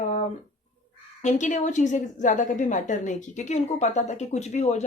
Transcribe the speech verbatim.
इनके लिए वो चीज़ें ज़्यादा कभी मैटर नहीं की, क्योंकि उनको पता था कि कुछ भी हो जाए